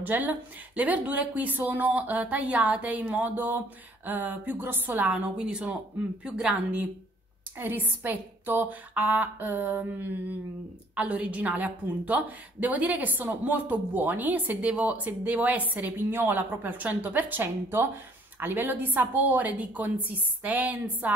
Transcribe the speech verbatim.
Le verdure qui sono uh, tagliate in modo uh, più grossolano, quindi sono mh, più grandi rispetto um, all'originale, appunto. Devo dire che sono molto buoni. Se devo, se devo essere pignola proprio al cento per cento, a livello di sapore, di consistenza,